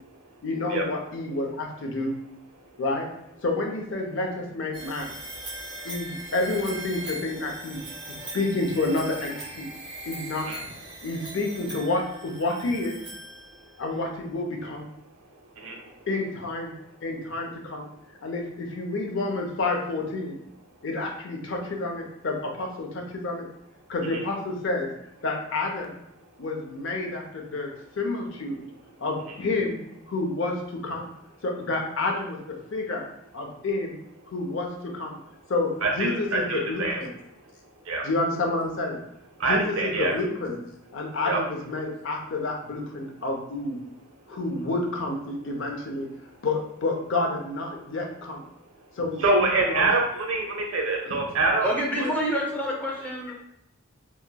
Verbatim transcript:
He knows yeah. what he will have to do, right? So when he says, let us make man, he, everyone seems to think that he's speaking to another entity. He's not. He's speaking to what, what he is and what he will become in time, in time to come. And if, if you read Romans five fourteen, it actually touches on it, the apostle touches on it, because the apostle says that Adam was made after the similitude of him who was to come. So that Adam was the figure of him who was to come. So I Jesus is the blueprint. Yeah. Do you understand what I'm saying? I Jesus understand, is the yeah. blueprint, and Adam yeah. was made after that blueprint of who, who would come eventually, but but God had not yet come. So, so when Adam, let me let me say this. So Adam. Okay, before you answer another question,